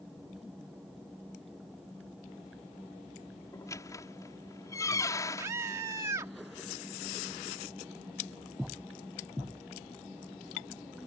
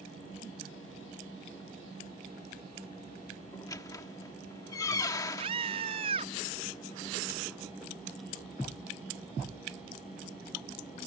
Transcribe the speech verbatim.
(no speech)